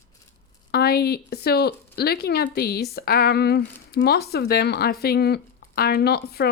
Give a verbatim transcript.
I so looking at these, um, most of them I think are not from